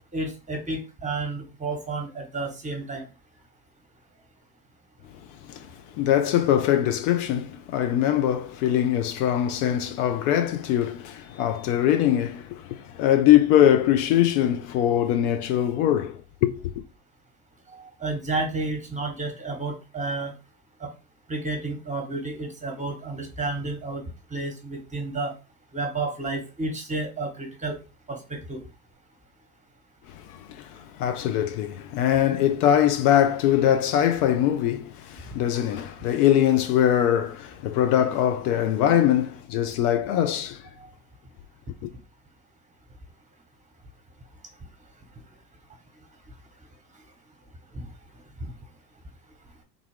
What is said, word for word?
It's epic and profound at the same time. That's a perfect description. I remember feeling a strong sense of gratitude after reading it, a deeper appreciation for the natural world. Exactly, it's not just about uh, appreciating our beauty, it's about understanding our place within the web of life. It's a, a critical perspective. Absolutely. And it ties back to that sci fi movie, doesn't it? The aliens were a product of their environment, just like us.